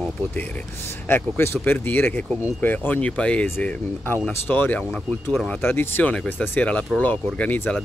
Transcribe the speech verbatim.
potere. Ecco, questo per dire che comunque ogni paese ha una storia, una cultura, una tradizione. Questa sera la Pro Loco organizza la